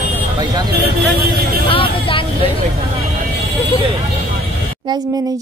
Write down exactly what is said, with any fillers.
पैसा नहीं। गाइस मैं नहीं